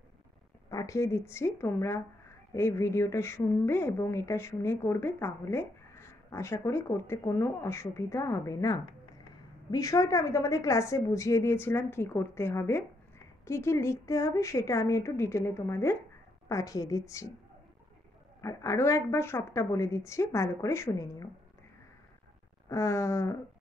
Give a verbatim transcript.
পাঠিয়ে দিচ্ছি, তোমরা এই ভিডিওটা শুনবে এবং এটা শুনে করবে, তাহলে আশা করি করতে কোনো অসুবিধা হবে না। বিষয়টা আমি তোমাদের ক্লাসে বুঝিয়ে দিয়েছিলাম কি করতে হবে, কি কি লিখতে হবে, সেটা আমি একটু ডিটেলে তোমাদের পাঠিয়ে দিচ্ছি। আর আরও একবার সবটা বলে দিচ্ছি, ভালো করে শুনে নিও।